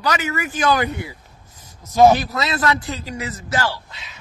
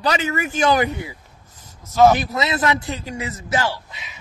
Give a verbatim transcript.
Buddy Ricky over here. What's up? He plans on taking this belt.